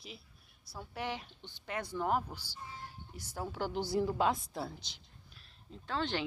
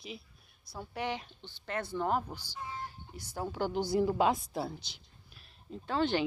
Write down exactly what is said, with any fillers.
aqui são pé, os pés novos estão produzindo bastante. Então, gente,